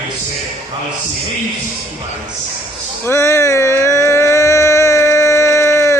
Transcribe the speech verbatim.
Você fala silêncio, mas